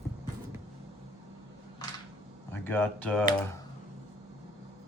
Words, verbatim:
I got uh,